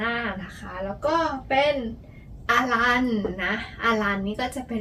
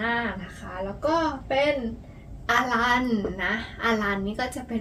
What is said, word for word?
นะคะแล้วก็เป็นอารันนะอารันนี่ก็จะเป็น